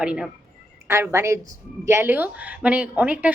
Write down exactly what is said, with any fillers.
পারি না। আর মানে গেলেও মানে অনেকটা